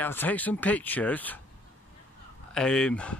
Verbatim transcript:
I'll take some pictures um,